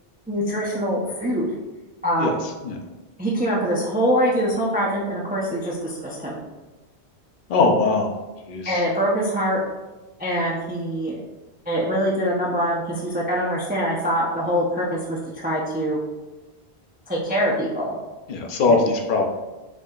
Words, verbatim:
nutritional food. Um, Yes, yeah. he came up with this whole idea, this whole project, and of course they just dismissed him. Oh, wow. And Jeez. it broke his heart, and he it really did a number on him because he was like, I don't understand. I thought the whole purpose was to try to take care of people. Yeah, solves these problems.